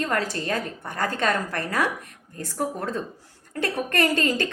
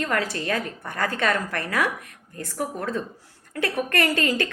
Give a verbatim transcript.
వాళ్ళు చేయాలి, పరాధికారం పైన వేసుకోకూడదు. అంటే కుక్క ఏంటి ఇంటికి